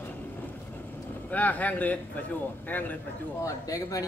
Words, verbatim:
Hang it, for sure. Hang it, for sure.